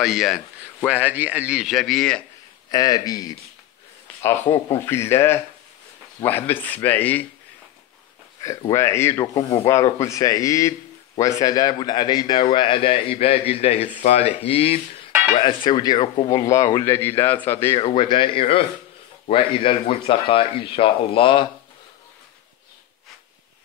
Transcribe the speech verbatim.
ريان، وهنيئا للجميع آمين. أخوكم في الله محمد السباعي، وعيدكم مبارك سعيد، وسلام علينا وعلى عباد الله الصالحين، وأستودعكم الله الذي لا تضيع ودائعه، وإلى الملتقى إن شاء الله.